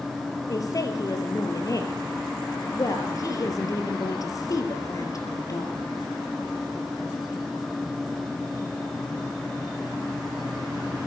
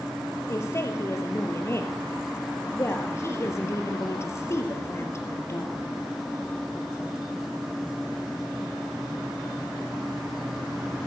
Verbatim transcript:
They say he is a millionaire. Well, he isn't even going to see the plant on guard.